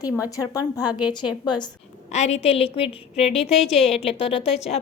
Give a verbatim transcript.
થી મચ્છર પણ ભાગે છે. બસ આ રીતે લિક્વિડ રેડી થઈ જાય એટલે તરત જ